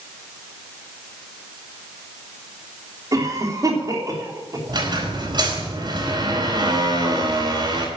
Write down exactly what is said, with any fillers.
(no speech)